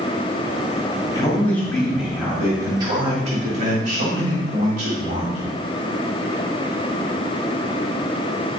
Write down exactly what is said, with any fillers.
It always beat me how they contrived to defend so many points at once.